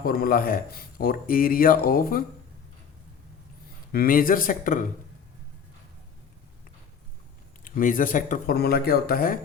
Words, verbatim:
Formula है। और area of major sector, major sector formula क्या होता है,